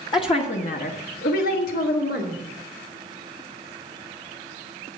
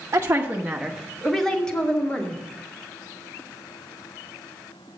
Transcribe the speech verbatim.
A trifling matter, relating to a little money.